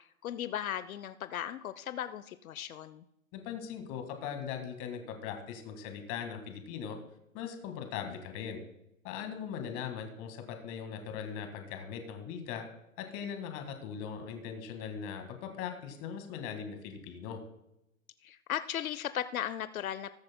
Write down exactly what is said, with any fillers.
kundi bahagi ng pag-aangkop sa bagong sitwasyon. Napansin ko kapag lagi ka nagpa-practice magsalita ng Filipino, mas komportable ka rin. Paano mo malalaman kung sapat na yung natural na paggamit ng wika at kailan makakatulong ang intentional na pagpa-practice ng mas malalim na Filipino? Actually, sapat na ang natural na